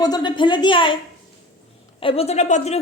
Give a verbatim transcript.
বোতলটা ফেলে দিয়ে আয়, এই বোতলটা বজ্র